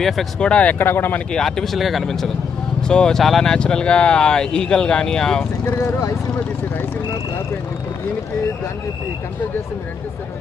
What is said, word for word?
VFX కూడా ఎక్కడ కూడా మనకి ఆర్టిఫిషియల్గా కనిపించదు. సో చాలా న్యాచురల్గా ఈగల్ కానీ